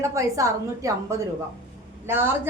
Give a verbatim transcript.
Price അറുന്നൂറ്റി അമ്പത് രൂപ. ലാർജ്